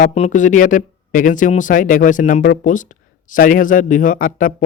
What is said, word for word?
আপোনালোকে যদি ইয়াতে ভেকেন্সিসমূহ চাই দেখা পাইছে নাম্বাৰ অফ পোষ্ট চাৰি হাজাৰ দুইশ আঠটা